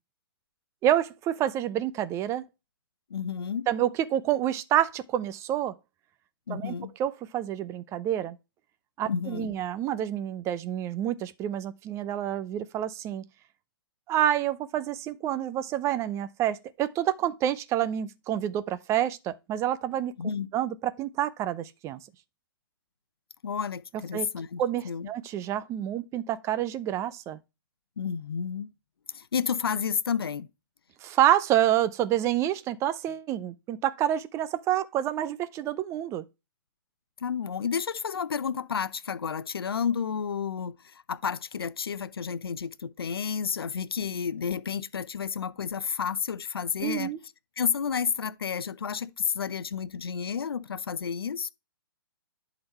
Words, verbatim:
Eu fui fazer de brincadeira, Uhum. também o que o o start começou, também Uhum. porque eu fui fazer de brincadeira, a Uhum. filhinha uma das meni das minhas muitas primas, a filhinha dela vira e fala assim: "Ai, eu vou fazer cinco anos, você vai na minha festa?". Eu toda contente que ela me inv convidou pra festa, mas ela estava me Uhum. convidando pra pintar a cara das crianças. Olha, que Eu falei: "Que interessante, viu. comerciante já arrumou um pinta-caras de graça?". Uhum. E tu faz isso também? Faço, eu eu sou desenhista, então, assim, pintar cara de criança foi a coisa mais divertida do mundo. Tá bom. E deixa eu te fazer uma pergunta prática agora, tirando a parte criativa que eu já entendi que tu tens, já vi que, de repente, pra ti vai ser uma coisa fácil de fazer, Uhum. pensando na estratégia, tu acha que precisaria de muito dinheiro pra fazer isso?